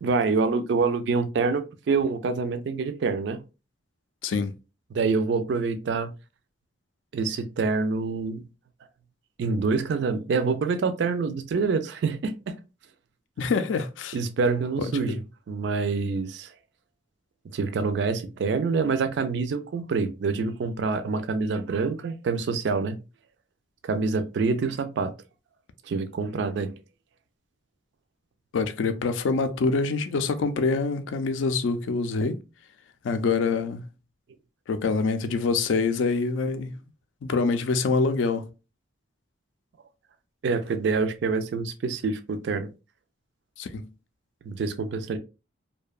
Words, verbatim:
Vai, eu aluguei, eu aluguei um terno porque o casamento tem que ir de terno, né? Sim. Daí eu vou aproveitar esse terno em dois casamentos. É, vou aproveitar o terno dos três eventos. Espero que eu não Pode crer. suje. Mas tive que alugar esse terno, né? Mas a camisa eu comprei. Eu tive que comprar uma camisa branca, camisa social, né? Camisa preta e o sapato. Tive que comprar daí. Pode crer. Pra formatura, a gente, eu só comprei a camisa azul que eu usei. Agora, pro casamento de vocês, aí vai. Provavelmente vai ser um aluguel. É, a ideia acho que vai ser muito específico o terno. Sim. Não sei se compensaria.